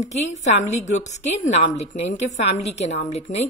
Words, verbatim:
इनकी family groups के नाम लिखने, इनके फैमिली के नाम लिखने